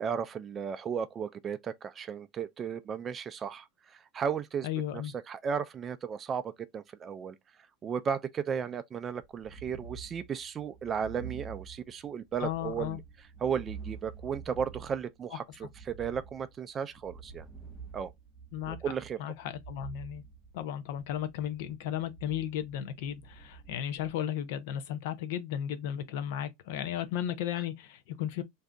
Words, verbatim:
اعرف ال حقوقك وواجباتك عشان ت تبقى ماشي صح، حاول تثبت أيوه، آه. نَفْسك، ح اعرف إن هي هتبقى صعبة جدًا في الأول، وبعد كده يعني أتمنى لك كل خير، وسيب السوق العالمي أو سيب سوق البلد آه، هو ال آه. هو اللي يجيبك، وأنت برضه خلّي صح، طموحك في صح. في بالك وما تنساهاش خالص يعني، آه، معاك وكل حق، خير معاك طبعًا. حق طبعًا يعني طبعًا، طبعًا كلامك جميل ج كلامك جميل جدًا أكيد، يعني مش عارف أقول لك إيه بجد، أنا استمتعت جدًا، جدًا بالكلام معاك، يعني وأتمنى كده يعني يكون في